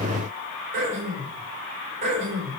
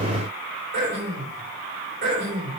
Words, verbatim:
(no speech)